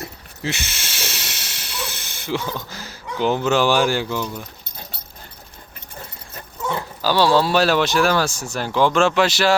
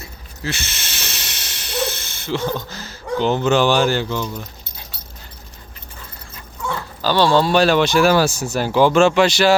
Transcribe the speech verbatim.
Üff. Kobra var ya, kobra. Ama mambayla baş edemezsin sen. Kobra paşa.